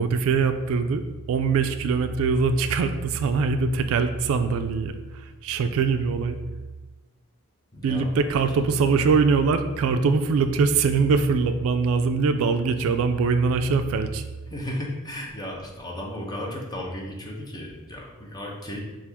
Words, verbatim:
Modifiye yaptırdı. on beş kilometre hıza çıkarttı sanayide tekerlekli sandalyeyi. Şaka gibi olay. Birlikte kartopu savaşı oynuyorlar. Kartopu fırlatıyor, senin de fırlatman lazım diye dalga geçiyor. Adam boyundan aşağı felç. Ya işte adam o kadar çok dalga geçiyordu ki. Ya, ya ki